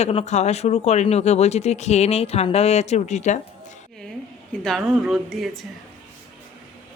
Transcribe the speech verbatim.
এখনও খাওয়া শুরু করেনি, ওকে বলছি তুই খেয়ে নেই, ঠান্ডা হয়ে যাচ্ছে রুটিটা। কি দারুণ রোদ দিয়েছে।